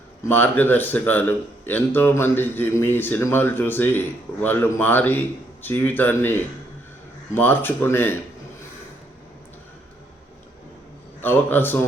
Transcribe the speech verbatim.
మార్గదర్శకాలు. ఎంతోమంది మీ సినిమాలు చూసి వాళ్ళు మారి జీవితాన్ని మార్చుకునే అవకాశం